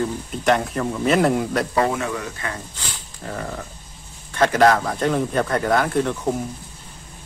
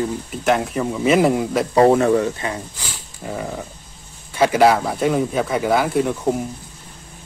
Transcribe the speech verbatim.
ទីតាំងខ្ញុំក៏មាននឹងដេប៉ូនៅខាងខេត្តកណ្ដាលបាទអញ្ចឹងនៅភាពខេត្តកណ្ដាលគឺនៅឃុំ